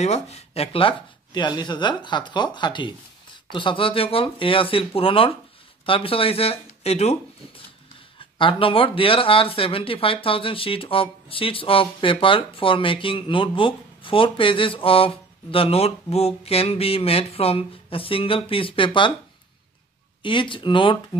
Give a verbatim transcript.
এক লাখ তিয়াল্লিছ হাজাৰ সাতশ ষাঠি। তো ছাত্ৰ ছাত্ৰীসকল এই আছিল পুৰণৰ। তাৰপিছত আহিছে এইটো আঠ number, there R seventy five thousand sheet of sheets of paper for making notebook. Four pages of the notebook কেন be made from A single pitch paper. Each note